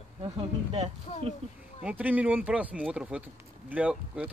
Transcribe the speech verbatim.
Да. Ну, три миллиона просмотров. Это для... Это